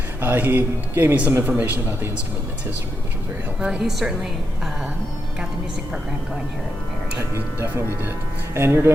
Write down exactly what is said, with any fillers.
Uh, he gave me some information about the instrument and its history, which was very helpful. Well, he certainly uh, got the music program going here at the parish. He definitely did. And you're doing